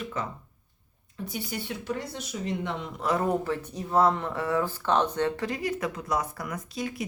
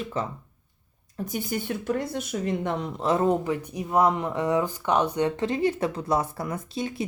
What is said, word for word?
Ці всі сюрпризи, що він нам робить і вам розказує, перевірте, будь ласка, наскільки